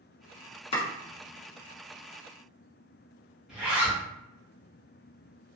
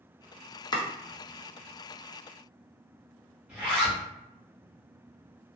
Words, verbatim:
(no speech)